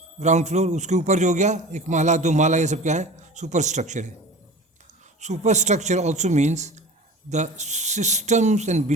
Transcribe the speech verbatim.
Ground floor, उसके ऊपर जो हो गया एक माला, दो माला, ये सब क्या है? सुपर स्ट्रक्चर है. Super structure also means the systems and